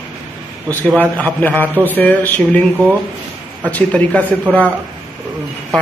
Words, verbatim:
उसके बाद अपने हाथों से शिवलिंग को अच्छी तरीका से थोड़ा